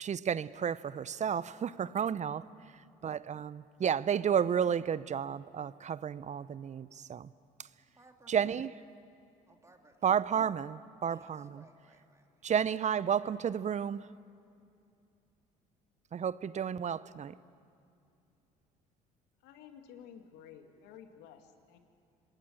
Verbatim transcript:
she's getting prayer for herself, for her own health. But um, yeah, they do a really good job uh, covering all the needs. So, Barbara. Jenny, oh, Barb Harmon, Barb Harmon. Jenny, hi, welcome to the room. I hope you're doing well tonight. I am doing great, very blessed. Thank